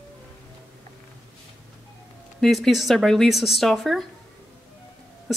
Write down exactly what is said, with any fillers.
These pieces are by Lisa Stauffer.